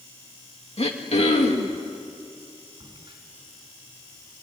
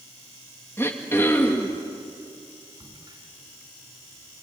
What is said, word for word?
(no speech)